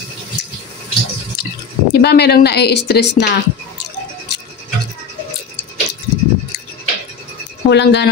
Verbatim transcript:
Diba merong nai-stress na walang gana